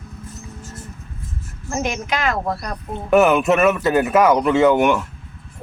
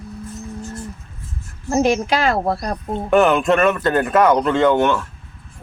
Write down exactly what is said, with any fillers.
มันเด่นเก้าป่ะครับปูเออชนแล้วมันจะเด่นเก้าตัวเดียวเนาะ